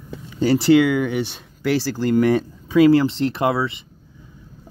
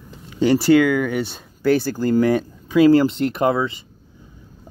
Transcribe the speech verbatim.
The interior is basically mint. Premium seat covers.